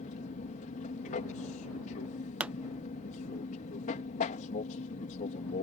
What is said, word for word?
Search of this photo of snots. It's not a